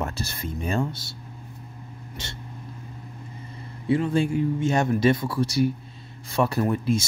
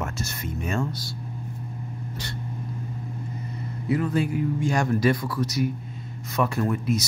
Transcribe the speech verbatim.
About just females. You don't think you be having difficulty fucking with these